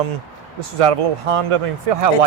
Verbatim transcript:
Um, this is out of a little Honda. I mean, feel how light.